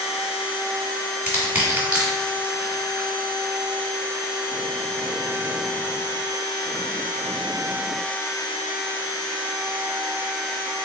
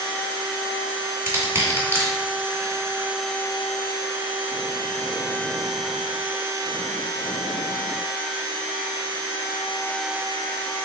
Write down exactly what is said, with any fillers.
(no speech)